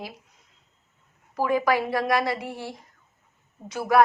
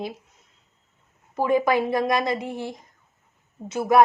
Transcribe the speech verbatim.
पुढे पैनगंगा नदी ही जुगाल